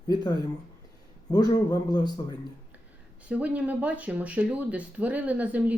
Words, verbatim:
Вітаємо! Божого вам благословення! Сьогодні ми бачимо, що люди створили на землі